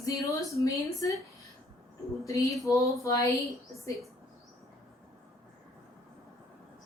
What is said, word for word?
zeros means two, three, four, five, six.